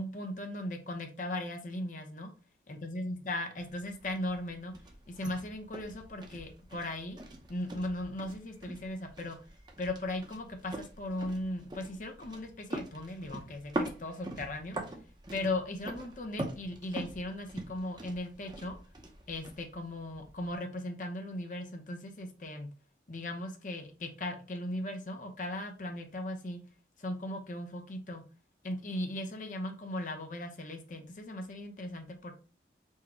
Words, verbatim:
un punto en donde conecta varias líneas, ¿no? Entonces está, entonces está enorme, ¿no? Y se me hace bien curioso porque por ahí, no, no, no sé si estuviste en esa, pero, pero por ahí como que pasas por un, pues hicieron como una especie de túnel, digo, que sé que es todo subterráneo, pero hicieron un túnel y, y la hicieron así como en el techo, este, como, como representando el universo. Entonces, este, digamos que, que, ca- que el universo o cada planeta o así son como que un foquito. En- y, y eso le llaman como la bóveda celeste. Entonces se me hace bien interesante por,